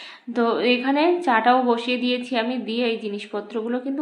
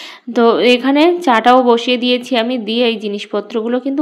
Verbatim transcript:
তো এখানে চাটাও বসিয়ে দিয়েছি আমি, দিয়ে এই জিনিসপত্রগুলো কিন্তু